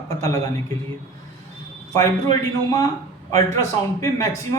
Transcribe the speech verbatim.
पता लगाने के लिए। फाइब्रोएडिनोमा अल्ट्रासाउंड पे मैक्सिमम